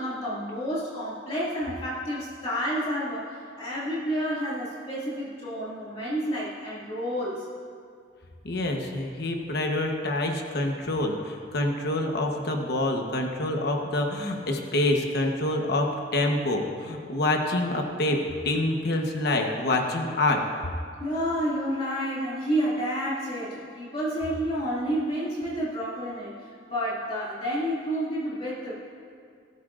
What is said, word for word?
one of the most complex and effective styles ever. Every player has a specific tone, movements like and roles. Yes, he prioritized control, control of the ball, control of the space, control of tempo. Watching a Pep team feels like watching art. Yeah, you're right, and he adapts it. People say he only wins with the Brooklyn, but the, then he proved it with